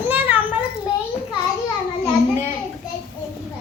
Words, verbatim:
പിന്നെ